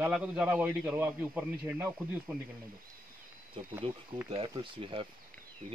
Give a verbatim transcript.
जाला को तो ज़्यादा अवॉइड ही करो, आपके ऊपर नहीं छेड़ना, खुद ही उसको निकलने दो. So Puduk Kut apples we have